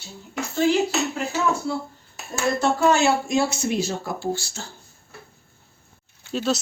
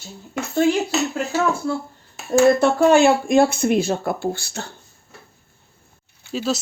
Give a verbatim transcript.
І стоїть собі прекрасно, е, така, як, як свіжа капуста. І до